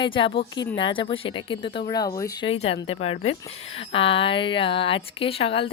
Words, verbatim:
যাব কি না যাব সেটা কিন্তু তোমরা অবশ্যই জানতে পারবে। আর আজকে সকাল